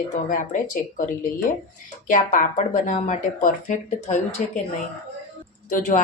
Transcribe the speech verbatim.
તો હવે આપણે ચેક કરી લઈએ કે આ પાપડ બનાવવા માટે પરફેક્ટ થયું છે કે નહીં. તો જો